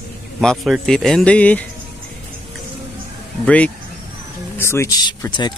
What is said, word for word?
muffler tip and the brake switch protector.